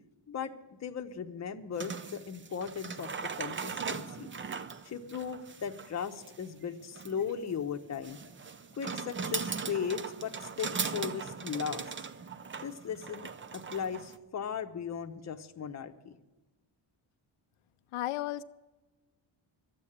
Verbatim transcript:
but they will remember the importance of the consistency. She proved that trust is built slowly over time. Quick success fades, but steady progress lasts. This lesson applies far beyond just monarchy. I also